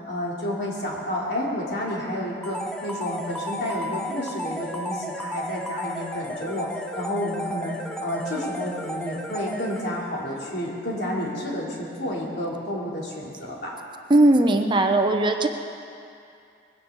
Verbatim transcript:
呃，就会想到，哎，我家里还有一个那种本身带有一个故事的一个东西，它还在家里面等着我。然后我们可能呃这时候可能也会更加好的去，更加理智的去做一个购物的选择吧。嗯，明白了。我觉得这